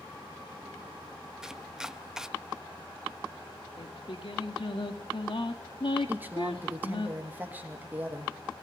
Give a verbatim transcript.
Beginning to look a lot like each one to be tender and affectionate to the other.